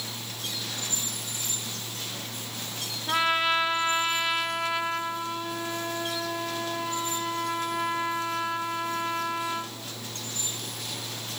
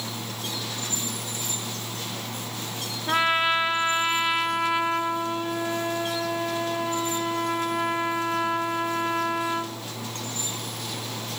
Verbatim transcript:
(no speech)